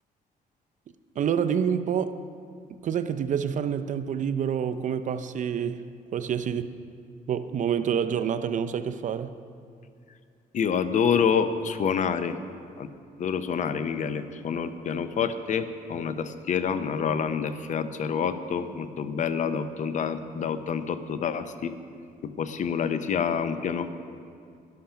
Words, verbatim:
Allora dimmi un po', cos'è che ti piace fare nel tempo libero o come passi qualsiasi boh, momento della giornata che non sai che fare? Io adoro suonare, adoro suonare, Michele. Suono il pianoforte, ho una tastiera, una Roland F A zero otto, molto bella da otto da- da ottantotto tasti, che può simulare sia un piano.